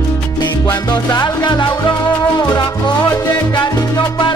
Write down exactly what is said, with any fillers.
Y cuando salga la aurora, oye cariño para